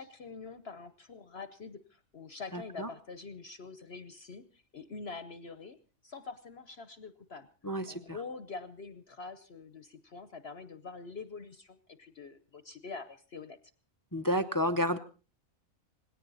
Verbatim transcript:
chaque réunion par un tour rapide où chacun il va D'accord. partager une chose réussie et une à améliorer sans forcément chercher de coupable. Ouais, En super. gros, garder une trace euh, de ces points, ça permet de voir l'évolution et puis de motiver à rester honnête. D'accord, garde